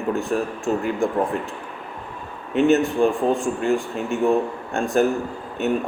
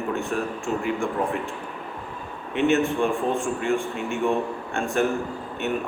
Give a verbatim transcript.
producer to reap the profit. Indians were forced to produce indigo and sell in